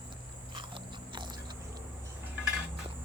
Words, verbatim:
(no speech)